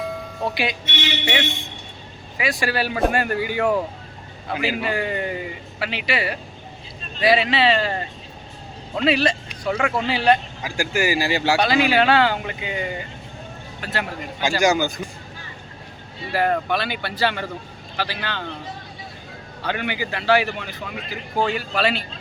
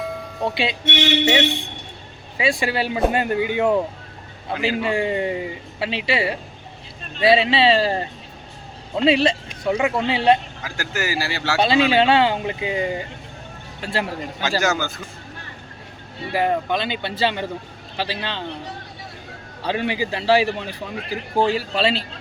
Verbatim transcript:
Okay, face face reveal மட்டும்தான் இந்த video அப்படின்னு பண்ணிவிட்டு வேறு என்ன ஒன்றும் இல்லை, சொல்கிறக்கு ஒன்றும் இல்லை. அடுத்தடுத்து நிறைய பிளாக் பழனியில் வேணால் உங்களுக்கு பஞ்சாமிரதம் பஞ்சாமிரதம் இந்த பழனி பஞ்சாமிரதம் பார்த்திங்கன்னா அருள்மிகு தண்டாயுதபாணி சுவாமி திருக்கோயில் பழனி